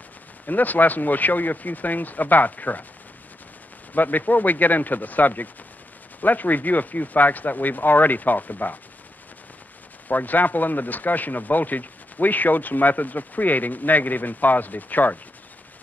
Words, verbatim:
In this lesson, we'll show you a few things about current. But before we get into the subject, let's review a few facts that we've already talked about. For example, in the discussion of voltage, we showed some methods of creating negative and positive charges.